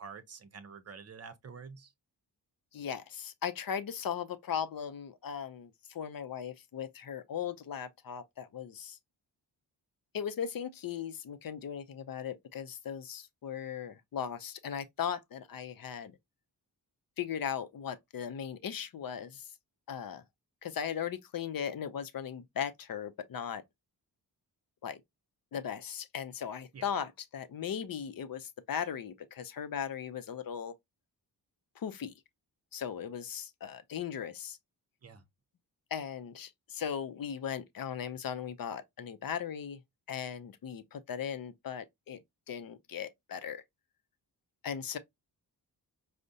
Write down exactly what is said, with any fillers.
parts and kind of regretted it afterwards? Yes, I tried to solve a problem, um, for my wife with her old laptop that was it was missing keys, we couldn't do anything about it because those were lost, and I thought that I had figured out what the main issue was, uh, 'cause I had already cleaned it and it was running better, but not like, the best, and so I Yeah. thought that maybe it was the battery because her battery was a little poofy, so it was, uh, dangerous. Yeah. And so we went on Amazon and we bought a new battery and we put that in, but it didn't get better. And so